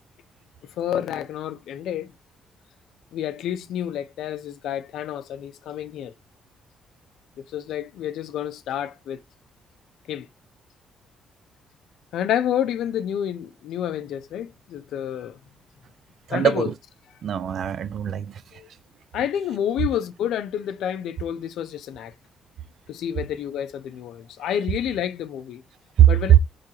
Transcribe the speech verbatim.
For Ragnarok ended, we at least knew like there's this guy Thanos and he's coming here. This was like we're just gonna start with him. And I've heard even the new in new Avengers, right? The, the Thunderbolts. Thunderbolts. No, I I don't like that. I think the movie was good until the time they told this was just an act to see whether you guys are the new Avengers. I really liked the movie, but when